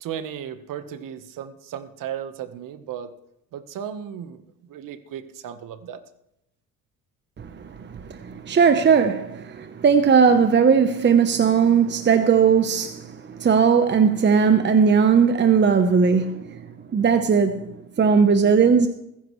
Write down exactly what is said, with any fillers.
twenty Portuguese song, song titles at me, but but some really quick example of that. Sure, sure. Think of very famous songs that goes tall and tame and young and lovely. That's it from Brazilians.